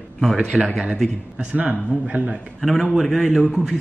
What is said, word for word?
موعد حلاقة على ذقن أسنان مو بحلاق. أنا من أول قايل لو يكون في